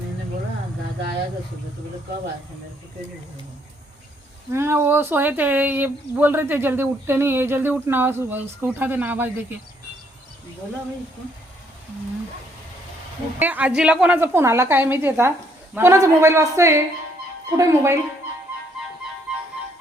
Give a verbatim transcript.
मैंने बोला दादा आया था सुबह, तो बोले कब आया था, मेरे को क्यों नहीं बोला। वो सोए थे, ये बोल रहे थे जल्दी उठते नहीं है, जल्दी उठना सुबह, उसको उठा देना आवाज देके बोला भाई इसको। आजीला कोणाचा फोन आला काय माहिती आता, कोणाचा मोबाईल वाजतोय, कुठे मोबाईल